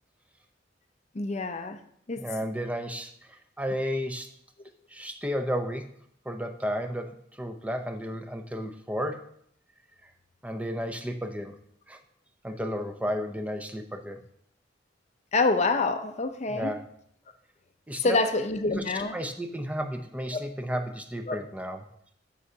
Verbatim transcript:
Yeah, it's And then I, s- I st- stayed awake for that time, that two o'clock until until four, and then I sleep again until around five. Then I sleep again. oh wow, okay. Yeah, it's So not that's what you do because now? my sleeping habit. My sleeping habit is different now.